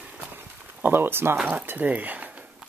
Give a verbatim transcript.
Although it's not hot today.